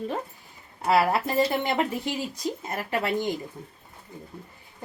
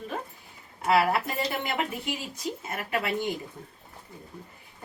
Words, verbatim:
সুন্দর। আর আপনাদেরকে আমি আবার দেখিয়ে দিচ্ছি আর একটা বানিয়েই দেখুন, দেখুন